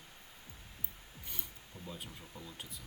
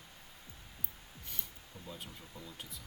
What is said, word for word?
Побачимо, що вийде.